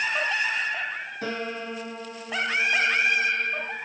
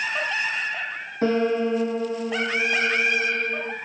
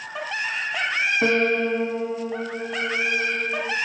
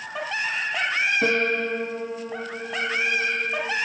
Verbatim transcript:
(no speech)